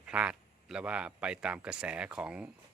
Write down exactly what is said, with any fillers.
พลาดแล้วว่าไปตามกระแสของ